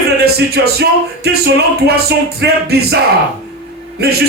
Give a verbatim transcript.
vivre des situations qui selon toi sont très bizarres. Ne